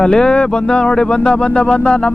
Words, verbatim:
ಅಲ್ಲೇ ಬಂದ ನೋಡಿ, ಬಂದ ಬಂದ ಬಂದ ನಮ್ಮ